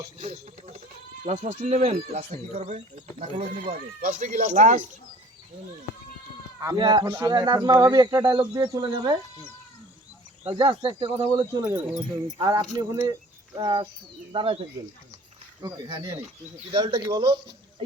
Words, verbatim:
Last plastic নেবেন? লাস্টে কি করবে? না ক্লোজ নিব আগে? লাস্টে কি লাস্ট? লাস্ট আমি এখন নাজমা ভাবি একটা ডায়লগ দিয়ে চলে যাবে, তাহলে জাস্ট একটা কথা বলে চলে যাবে, আর আপনি ওখানে দাঁড়ায় থাকবেন। ওকে, হ্যাঁ নিয়ে নিই। কি ডায়লগটা কি বলো?